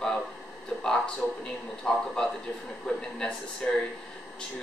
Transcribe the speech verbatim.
about the box opening. We'll talk about the different equipment necessary to